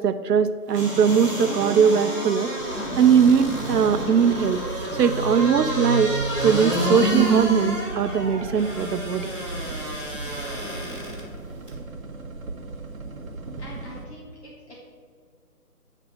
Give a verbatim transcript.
that trust and promotes the cardiovascular and immune, uh, immune health. So it's almost like so these social hormones are the medicine for the body.